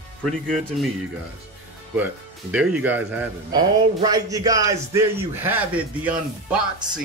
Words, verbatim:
Pretty good to me, you guys. But there you guys have it, man. All right, you guys, there you have it. The unboxing